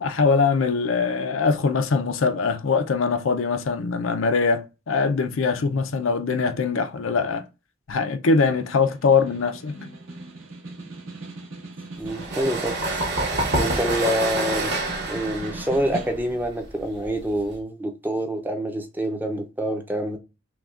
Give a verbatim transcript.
احاول اعمل آه، ادخل مثلا مسابقة وقت ما انا فاضي، مثلا معمارية اقدم فيها، اشوف مثلا لو الدنيا هتنجح ولا لا. ح- كده يعني تحاول تطور من نفسك. مم، حلو ده. انت ال- يعني الشغل الأكاديمي بقى إنك تبقى معيد ودكتور وتعمل ماجستير وتعمل دكتوراه والكلام ده،